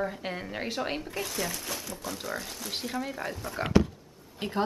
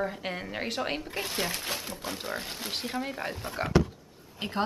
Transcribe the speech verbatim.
En er is al één pakketje op kantoor. Dus die gaan we even uitpakken. Ik had